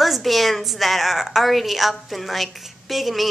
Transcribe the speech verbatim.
those bands that are already up and like big and